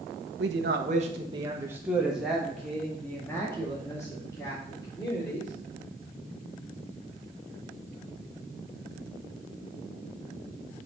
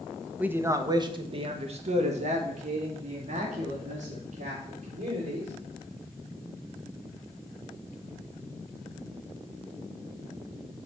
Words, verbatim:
We do not wish to be understood as advocating the immaculateness of Catholic communities.